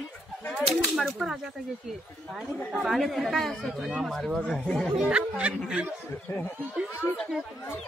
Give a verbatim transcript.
हमारे ऊपर आ जाता है कि पानी फेंका है